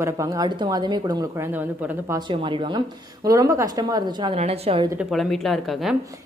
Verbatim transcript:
பிறப்பாங்க. அடுத்த மாதமே கூட உங்களுக்கு குழந்தை வந்து பிறந்து பாசிட்டிவ் மாறிடுவாங்க. உங்களுக்கு ரொம்ப கஷ்டமாக இருந்துச்சுன்னா அதை நினச்சி அழுதுட்டு புலம்பிட்டுலாம் இருக்காங்க.